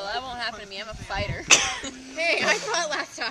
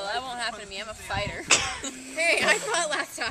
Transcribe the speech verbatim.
Well, that won't happen to me. I'm a fighter. Hey, I fought last time.